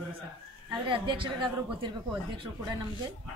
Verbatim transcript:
ಆದರೆ ಅಧ್ಯಕ್ಷರಿಗಾದರೂ ಗೊತ್ತಿರಬೇಕು, ಅಧ್ಯಕ್ಷರು ಕೂಡ ನಮಗೆ